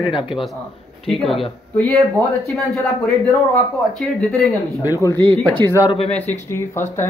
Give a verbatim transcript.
Rate आपके पास, ठीक हो गया। तो ये बहुत अच्छी मैं इंशाल्लाह आपको रेट दे रहा हूँ और आपको अच्छे रेट देते रहेंगे हमेशा। बिल्कुल जी, पच्चीस हजार रुपए में सिक्सटी फर्स्ट टाइम